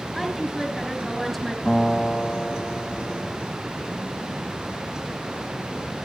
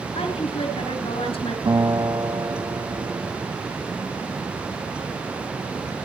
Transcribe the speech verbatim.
I prefer better go onto my phone.